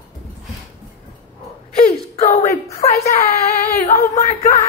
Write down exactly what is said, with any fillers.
He's going crazy! Oh my God!